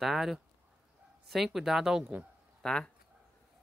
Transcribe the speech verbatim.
desnecessário, sem cuidado algum, tá?